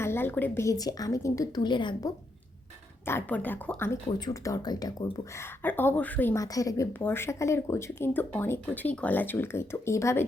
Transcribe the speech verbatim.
লাল লাল করে ভেজে আমি কিন্তু তুলে রাখবো। তারপর দেখো আমি কচুর তরকারিটা করব। আর অবশ্যই মাথায় রাখবে বর্ষাকালের কচু কিন্তু অনেক কচুই গলা চুলকায়, তো এভাবে